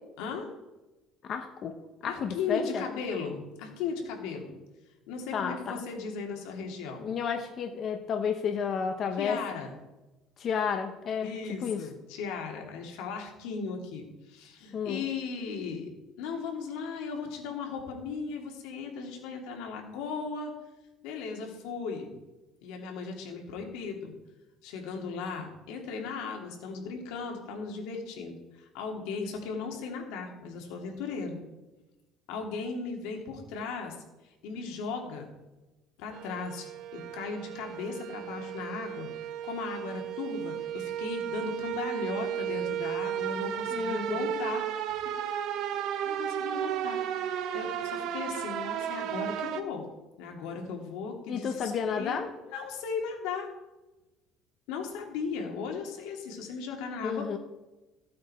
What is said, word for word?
Hã? Arco? Arco de Arquinho de flecha? cabelo. Arquinho de cabelo. Não sei como é Tá, que tá. você diz aí na sua região. Eu acho que é, talvez seja travessa, Tiara. tiara, é tipo isso. Isso, tiara. A gente fala arquinho aqui. Hum. E não, vamos lá, eu vou te dar uma roupa minha, e você entra, a gente vai entrar na lagoa. Beleza, fui. E a minha mãe já tinha me proibido. Chegando lá, entrei na água, estamos brincando, estamos nos divertindo. Alguém, só que eu não sei nadar, mas eu sou aventureira. Alguém me vem por trás e me joga para trás. Eu caio de cabeça para baixo na água. Como a água era turva, eu fiquei dando cambalhota dentro da água, eu não consegui voltar. Não consegui voltar. Eu só fiquei assim, nossa, é agora que eu vou. É agora que eu vou. Que E tu sabia desespero. nadar? Não sei nadar. Não sabia. Hoje eu sei assim, se você me jogar na água, Uhum.